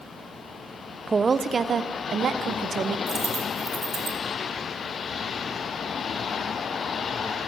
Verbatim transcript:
Pour all together and let cook until mixed.